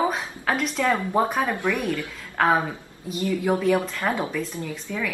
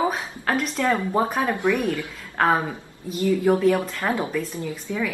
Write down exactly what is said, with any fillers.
understand what kind of breed um, you, you'll be able to handle based on your experience.